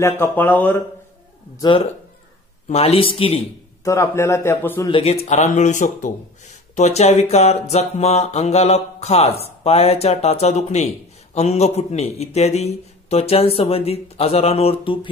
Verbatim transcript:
आपल्या कपाळावर जर मालिश केली तर आपल्याला त्यापासून लगेच आराम मिळू शकतो. त्वचा विकार, जखमा, अंगाला खाज, पायाच्या टाचा दुखणे, अंग फुटणे इत्यादी त्वचांसंबंधित आजारांवर तूप